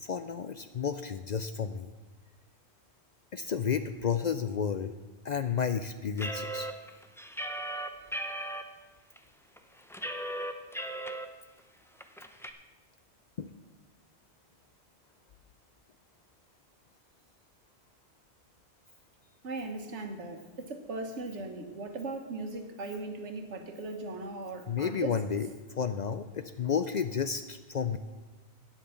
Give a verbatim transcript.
For now, it's mostly just for me. It's the way to process the world and my experiences. I understand that. It's a personal journey. What about music? Are you into any particular genre or Maybe one day. artists? For now, it's mostly just for me.